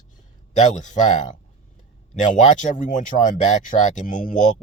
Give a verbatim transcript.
That was foul. Now watch everyone try and backtrack and moonwalk